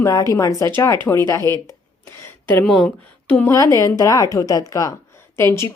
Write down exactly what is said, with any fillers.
मराठी माणसाच्या आठवणीत आहेत. तर मग तुम्हाला नयनतारा आठवतात का? त्यांची